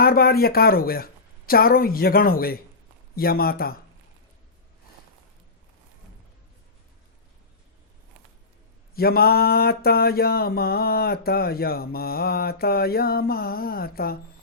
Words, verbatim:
चार बार यकार हो गया, चारों यगण हो गए, यमाता। यमाता यमाता यमाता यमाता।